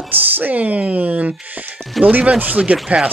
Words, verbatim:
and we'll eventually get past